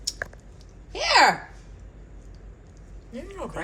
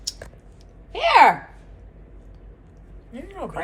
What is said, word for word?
Here. There you go, baby.